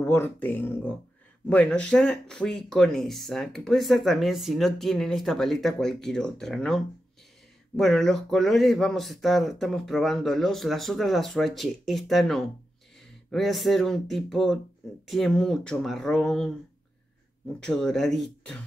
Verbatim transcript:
Bortengo. Bueno, ya fui con esa, que puede ser también si no tienen esta paleta cualquier otra, ¿no? Bueno, los colores vamos a estar, estamos probándolos. Las otras las swatché, esta no. Voy a hacer un tipo, tiene mucho marrón, mucho doradito.